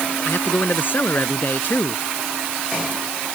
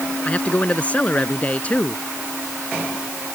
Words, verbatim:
I have to go into the cellar every day, too.